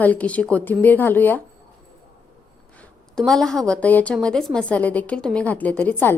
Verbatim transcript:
हलकीशी कोथिंबीर घालूया. तुम्हाला हवं तर याच्यामध्येच मसाले देखील तुम्ही घातले तरी चालतील.